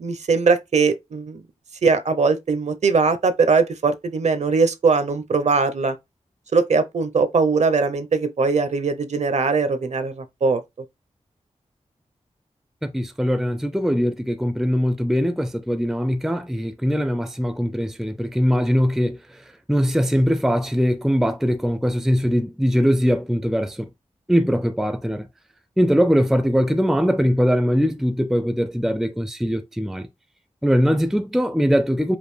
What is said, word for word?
mi sembra che, mhmm, sia a volte immotivata, però è più forte di me, non riesco a non provarla. Solo che appunto ho paura veramente che poi arrivi a degenerare e a rovinare il rapporto. Capisco. Allora, innanzitutto voglio dirti che comprendo molto bene questa tua dinamica e quindi è la mia massima comprensione, perché immagino che non sia sempre facile combattere con questo senso di, di gelosia appunto verso il proprio partner. Niente, allora volevo farti qualche domanda per inquadrare meglio il tutto e poi poterti dare dei consigli ottimali. Allora, innanzitutto mi hai detto che